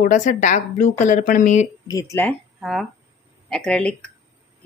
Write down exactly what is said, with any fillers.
थोडासा dark blue colour पण मी घेतलाय, हा ॲक्रेलिक